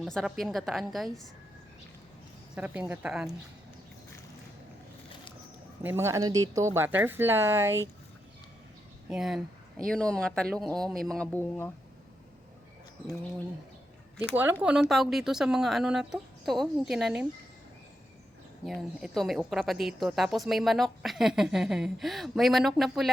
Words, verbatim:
Masarap yan gataan, guys. Sarap yan gataan. May mga ano dito, butterfly. Yan. Ayun o, mga talong o, may mga bunga. Yun. Di ko alam kung anong tawag dito sa mga ano na to. Ito o, yung tinanim. Yan. Ito, may okra pa dito. Tapos may manok. May manok na pula.